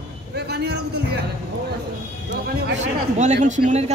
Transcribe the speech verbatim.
বল এখন সুমনের